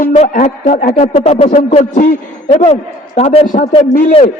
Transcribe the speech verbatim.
একাত্মতা পোষণ করছি এবং তাদের সাথে মিলে